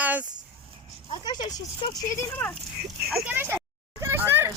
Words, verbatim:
Arkadaşlar çok şey değil ama arkadaşlar arkadaşlar